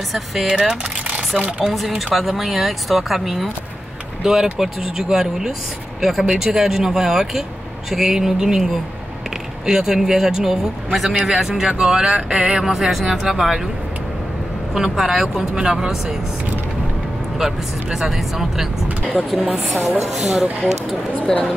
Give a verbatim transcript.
Terça-feira, são onze e vinte e quatro da manhã, estou a caminho do aeroporto de Guarulhos. Eu acabei de chegar de Nova York, cheguei no domingo e já tô indo viajar de novo. Mas a minha viagem de agora é uma viagem a trabalho. Quando parar eu conto melhor pra vocês. Agora preciso prestar atenção no trânsito. Tô aqui numa sala no aeroporto esperando